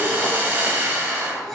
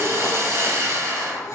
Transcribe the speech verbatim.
(no speech)